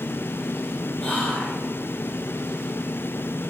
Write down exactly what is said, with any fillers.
Why?